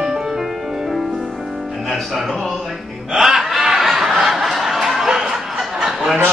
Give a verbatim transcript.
And that's not all I think. Why not?